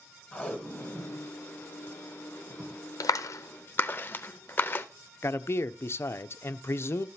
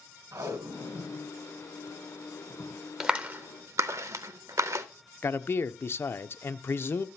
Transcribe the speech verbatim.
Got a beard besides, and presume